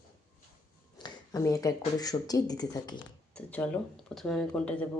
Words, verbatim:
আমি এক এক করে সবজি দিতে থাকি। তো চলো প্রথমে আমি কোনটা দেবো,